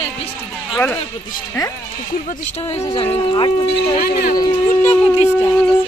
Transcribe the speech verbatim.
কুকুর প্রতিষ্ঠা হয়েছে জানি, ঘাট প্রতিষ্ঠা হয়েছে, কুকুরটা প্রতিষ্ঠা